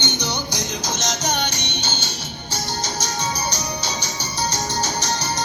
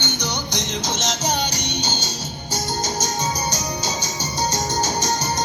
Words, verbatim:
వెలుగుల దారి